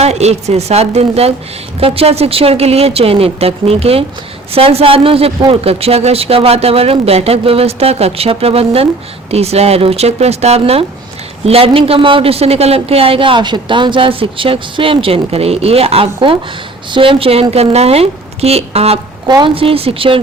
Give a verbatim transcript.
एक से सात दिन तक कक्षा शिक्षण के लिए चयनित तकनीकें, संसाधनों से पूर्ण कक्षा कक्ष का वातावरण, बैठक व्यवस्था, कक्षा प्रबंधन। तीसरा है रोचक प्रस्तावना। लर्निंग कम आउट इससे निकल के आएगा, आवश्यकतानुसार शिक्षक स्वयं चयन करें। ये आपको स्वयं चयन करना है कि आप कौन से शिक्षण